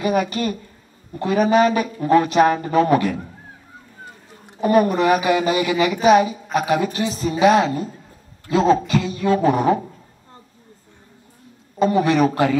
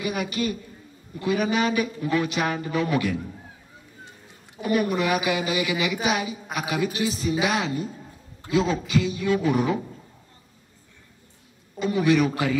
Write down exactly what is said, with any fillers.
Kaki nkwira nande ngochande n'omugeni omunguno yakaenda yekenya gitali akabitwisi ndani yoko keyo bururu omubiri ukari